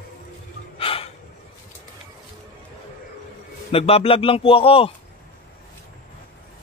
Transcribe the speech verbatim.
Nagbablog lang po ako.